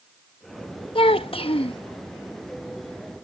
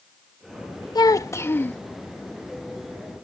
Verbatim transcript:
Your turn.